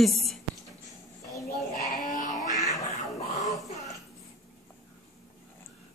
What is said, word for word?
Peace.